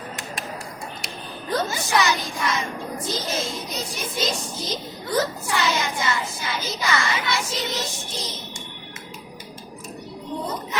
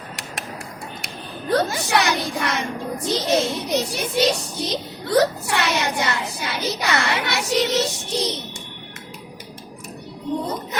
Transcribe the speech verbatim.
রূপসারি ধান বুঝি এই দেশে সৃষ্টি, রূপ ছায়া যার শাড়ি তার হাসি মিষ্টি। মুখ